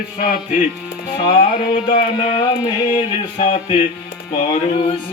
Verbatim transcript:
সাথে সারদা নামের সাথে করো